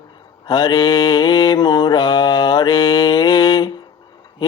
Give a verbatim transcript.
हरे मुरारे